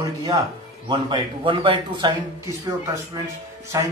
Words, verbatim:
किया one by two one by two sign किस पे होता है स्टूडेंट्स? साइन